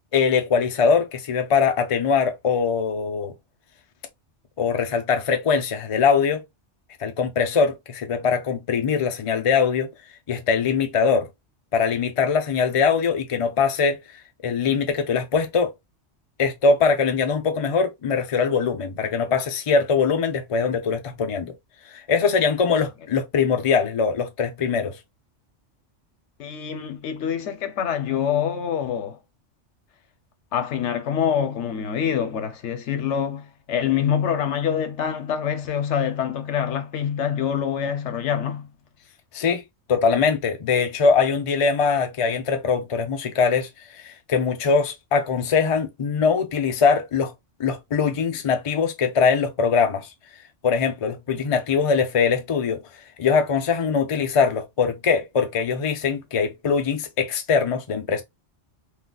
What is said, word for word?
El ecualizador, que sirve para atenuar o, o resaltar frecuencias del audio. Está el compresor, que sirve para comprimir la señal de audio. Y está el limitador, para limitar la señal de audio y que no pase el límite que tú le has puesto. Esto, para que lo entiendas un poco mejor, me refiero al volumen, para que no pase cierto volumen después de donde tú lo estás poniendo. Esos serían como los, los primordiales, lo- los tres primeros. Y, y tú dices que para yo afinar como, como mi oído, por así decirlo, el mismo programa yo de tantas veces, o sea, de tanto crear las pistas, yo lo voy a desarrollar, ¿no? Sí, totalmente. De hecho, hay un dilema que hay entre productores musicales que muchos aconsejan no utilizar los, los plugins nativos que traen los programas. Por ejemplo, los plugins nativos del F L Studio. Ellos aconsejan no utilizarlos. ¿Por qué? Porque ellos dicen que hay plugins externos de empresas